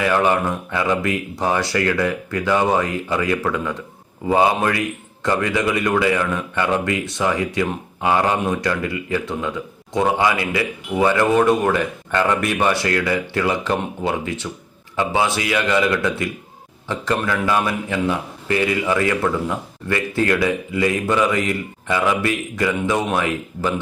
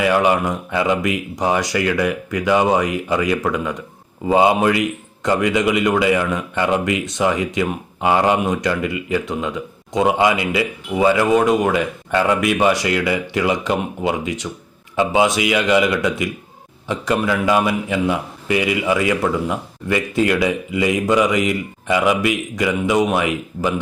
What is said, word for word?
അയാളാണ് അറബി ഭാഷയുടെ പിതാവായി അറിയപ്പെടുന്നത്. വാമൊഴി കവിതകളിലൂടെയാണ് അറബി സാഹിത്യം ആറാം നൂറ്റാണ്ടിൽ എത്തുന്നത്. ഖുർആനിന്റെ വരവോടുകൂടെ അറബി ഭാഷയുടെ തിളക്കം വർദ്ധിച്ചു. അബ്ബാസിയ കാലഘട്ടത്തിൽ അക്കം രണ്ടാമൻ എന്ന പേരിൽ അറിയപ്പെടുന്ന വ്യക്തിയുടെ ലൈബ്രറിയിൽ അറബി ഗ്രന്ഥവുമായി ബന്ധ